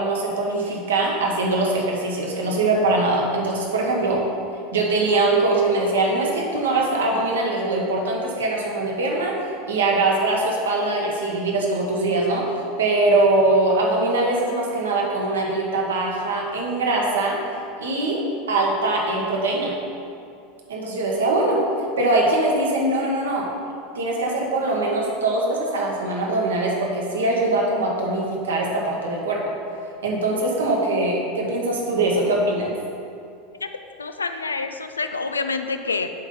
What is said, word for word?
no se tonifican haciendo los ejercicios, que no sirve para nada. Entonces, por ejemplo, yo tenía un coach que me decía, no es que tú no hagas abdominales, lo importante es que hagas un de pierna y hagas brazo, espalda y así dividas con tus días, ¿no? Pero abdominales es más que nada con una dieta baja en grasa y alta en proteína. Entonces yo decía, bueno, pero hay quienes dicen, no, no, no, tienes que hacer por lo menos dos veces a la semana abdominales porque sí ayuda como a tonificar esta parte del cuerpo. Entonces, como que, ¿qué piensas tú de eso? ¿Qué opinas? No sabía eso, sé obviamente que